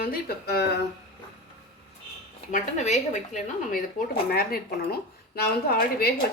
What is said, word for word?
வந்து இப்போ மட்டனை வேக வைக்கலைன்னா நம்ம இதை போட்டு நம்ம மேரினேட் பண்ணணும். நான் வந்து ஆல்ரெடி வேக